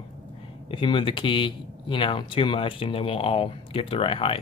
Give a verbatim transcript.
If you move the key, you know, too much, then they won't all get to the right height.